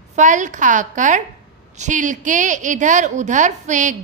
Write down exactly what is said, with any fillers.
फल खाकर छिलके इधर उधर फेंक